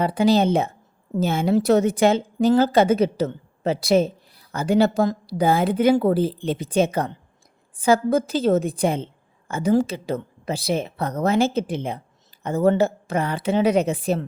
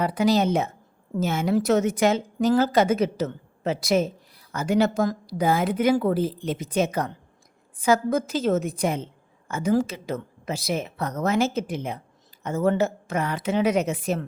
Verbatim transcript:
പ്രാർത്ഥനയല്ല. ജ്ഞാനം ചോദിച്ചാൽ നിങ്ങൾക്കത് കിട്ടും. പക്ഷേ അതിനൊപ്പം ദാരിദ്ര്യം കൂടി ലഭിച്ചേക്കാം. സദ്ബുദ്ധി ചോദിച്ചാൽ അതും കിട്ടും. പക്ഷേ ഭഗവാനെ കിട്ടില്ല. അതുകൊണ്ട് പ്രാർത്ഥനയുടെ രഹസ്യം